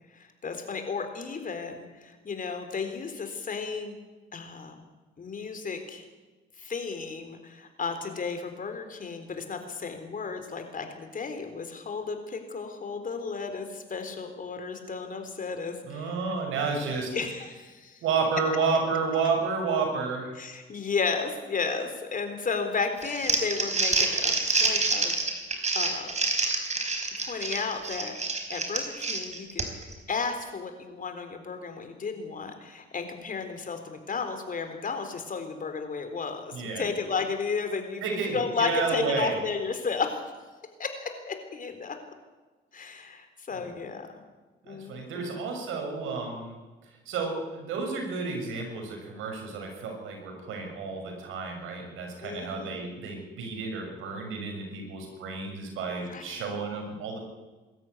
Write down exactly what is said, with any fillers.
That's funny, or even, you know, they use the same, um, music theme, uh, today for Burger King, but it's not the same words like back in the day, it was, "Hold the pickle, hold the lettuce, special orders, don't upset us." Oh, now it's just Whopper, Whopper, Whopper, Whopper. Yes, yes, and so back then, they were making a point of, uh, pointing out that at Burger King, you could ask for what you want on your burger and what you didn't want, and comparing themselves to McDonald's, where McDonald's just sold you the burger the way it was. You take Yeah. it like it is, and you Hey, if you get don't get like it, out of take the it off of way. there yourself. You know? So, Yeah. yeah. That's funny. There's Mhm. also, um so those are good examples of commercials that I felt like were playing all the time, right? And that's kinda how they Mhm. they beat it or burned it into people's brains is by showing Right. 'em all the